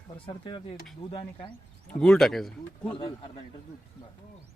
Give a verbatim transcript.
बरं सर, ते दूध आणि काय? गुळ टाकायचं. अर्धा लिटर दूध.